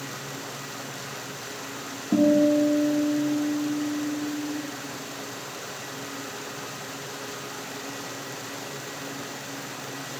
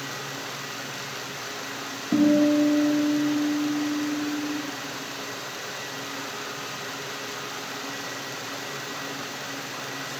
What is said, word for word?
(no speech)